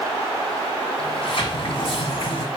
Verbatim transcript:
(no speech)